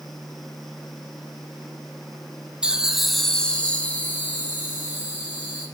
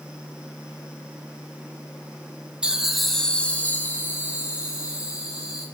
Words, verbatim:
(no speech)